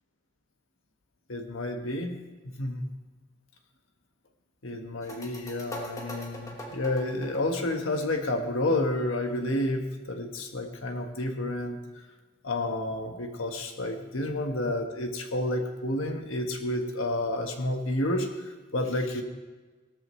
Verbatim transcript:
It might be. It might be, yeah. I mean, yeah. It, also, it has like a brother, I believe, that it's like kind of different. Uh, because like this one that it's called like pudding, it's with uh, small ears, but like it